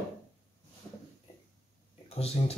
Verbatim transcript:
It goes into